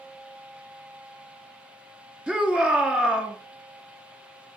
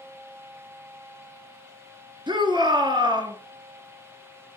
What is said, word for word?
Hoorah!